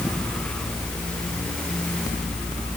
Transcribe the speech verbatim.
(no speech)